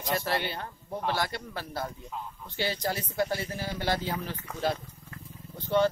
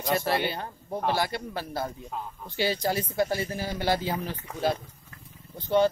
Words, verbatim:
छह तरह के यहाँ वो मिला के बंद डाल दिया। उसके चालीस से पैंतालीस दिन में मिला दिया हमने उसको पूरा, उसको